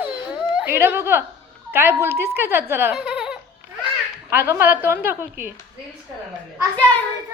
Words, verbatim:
इकडे बघू काय बोलतीस काय जात जरा. अगं मला तोंड दाखव की.